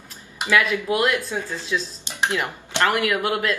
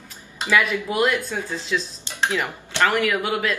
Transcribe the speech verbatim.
magic bullet, since it's just, you know, I only need a little bit